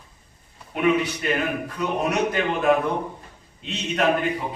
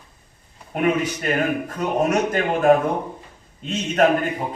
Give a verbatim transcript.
오늘 우리 시대에는 그 어느 때보다도 이 이단들이 더